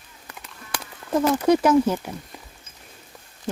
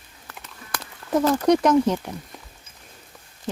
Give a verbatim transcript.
แต่ว่าคือจังเห็ดอัน